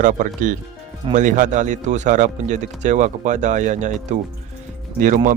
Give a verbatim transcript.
segera pergi. Melihat hal itu, Sarah pun jadi kecewa kepada ayahnya itu. Di rumah